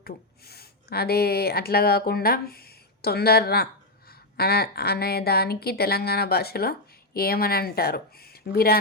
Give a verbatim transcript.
అదే అట్లా కాకుండా తొందర అనే అనేదానికి తెలంగాణ భాషలో ఏమని అంటారు? బిర్యానీ